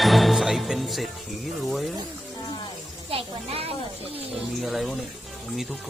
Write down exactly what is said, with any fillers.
ใส่เป็นเศรษฐีรวยใหญ่กว่าหน้าอยู่ที่มีอะไรวะเนี่ยมีทุก